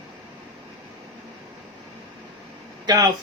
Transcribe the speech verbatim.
เก้า